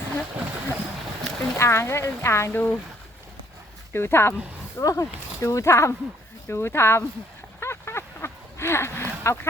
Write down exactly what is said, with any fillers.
อึ่งอ่างก็อึ่งอ่างดูดูทำดูทำดูทำเอาไข่